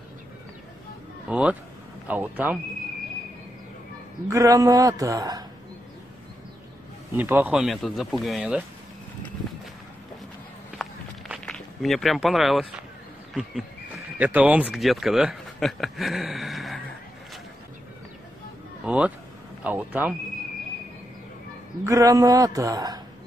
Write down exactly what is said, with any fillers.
Вот. А вот там граната. Неплохой метод запугивания, да? Мне прям понравилось. Это Омск, детка, да? Вот. А вот там граната.